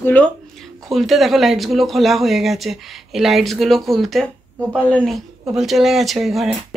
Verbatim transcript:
গুলো খুলতে দেখো লাইটসগুলো খোলা হয়ে গেছে। এই লাইটসগুলো খুলতে গোপালও নেই, গোপাল চলে গেছে ওই ঘরে।